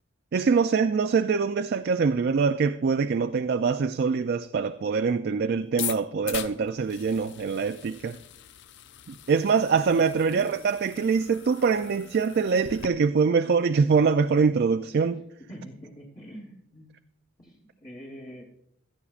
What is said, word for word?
Es que no sé, no sé de dónde sacas en primer lugar que puede que no tenga bases sólidas para poder entender el tema o poder aventarse de lleno en la ética. Es más, hasta me atrevería a retarte, ¿qué leíste tú para iniciarte en la ética que fue mejor y que fue una mejor introducción?